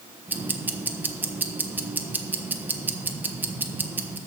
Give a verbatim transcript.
(no speech)